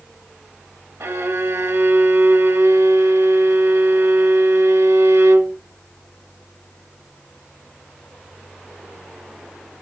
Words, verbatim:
(no speech)